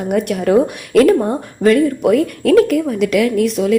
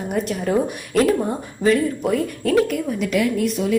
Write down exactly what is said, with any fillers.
Sir. என்னம்மா வெளியூர் போய் இன்னைக்கே வந்துட்டு நீ சொல்லி